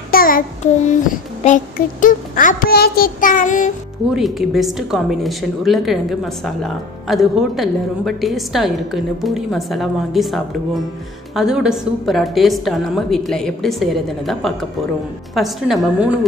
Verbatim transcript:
Welcome back to operation. பூரிக்கு best combination உருளைக்கிழங்கு மசாலா. அது ஹோட்டலில் ரொம்ப டேஸ்ட்டாக இருக்குன்னு பூரி மசாலா வாங்கி சாப்பிடுவோம். அதோட சூப்பராக டேஸ்ட்டாக நம்ம வீட்டில் எப்படி செய்கிறதுன்னு தான் பார்க்க போகிறோம். ஃபஸ்ட்டு நம்ம மூணு